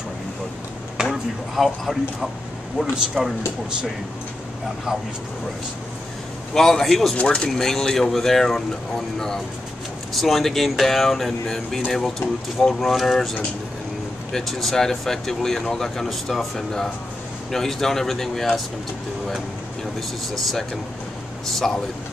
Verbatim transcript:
But what have you? How how do you? How, what does scouting reports say on how he's progressed? Well, he was working mainly over there on on um, slowing the game down and, and being able to, to hold runners and, and pitch inside effectively and all that kind of stuff. And uh, you know, he's done everything we asked him to do. And you know, this is the second solid